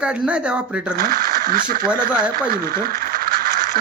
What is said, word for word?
काढलं नाही त्या ऑपरेटरनं. मी शिकवायला जायला पाहिजे होतं.